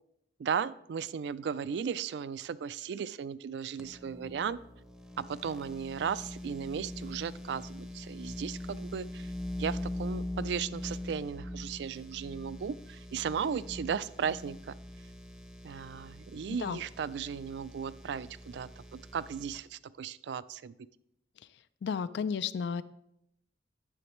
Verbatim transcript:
Да, мы с ними обговорили все, они согласились, они предложили свой вариант, а потом они раз и на месте уже отказываются. И здесь как бы я в таком подвешенном состоянии нахожусь, я же уже не могу и сама уйти, да, с праздника, а, и Да. их также не могу отправить куда-то. Вот как здесь вот в такой ситуации быть? Да, конечно.